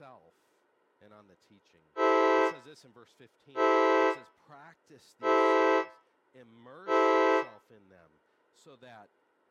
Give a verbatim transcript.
yourself and on the teaching. It says this in verse fifteen. It says, practice these things. Immerse yourself in them so that